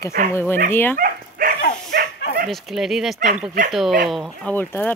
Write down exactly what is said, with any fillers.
que hace muy buen día. Ves que la herida está un poquito abultada,